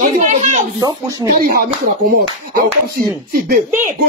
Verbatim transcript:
Don't push me. Carry her, make her come on. I'll come see you. See, babe. Babe.